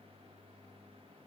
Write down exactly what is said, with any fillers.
(no speech)